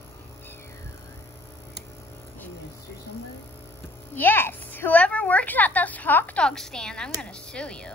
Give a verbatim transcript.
Yes, whoever works at this hot dog stand, I'm gonna sue you.